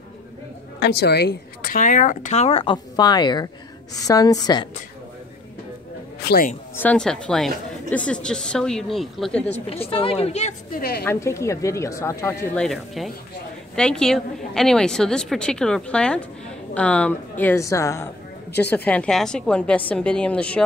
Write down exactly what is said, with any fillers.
I'm sorry, Tower, Tower of Fire Sunset Flame. Sunset Flame. This is just so unique. Look at this particular one. I saw you yesterday. I'm taking a video, so I'll talk to you later, okay? Thank you. Anyway, so this particular plant um, is uh, just a fantastic one. Best Cymbidium the show.